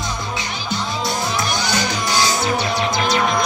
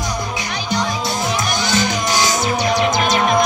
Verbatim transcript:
(no speech)